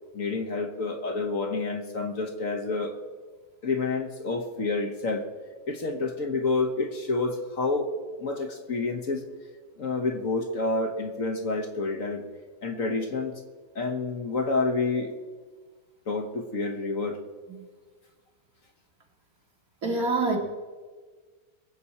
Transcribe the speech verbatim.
needing help, uh, other warning, and some just as uh, remnants of fear itself. It's interesting because it shows how much experiences uh, with ghosts are influenced by storytelling and traditions, and what are we taught to fear river. Yeah,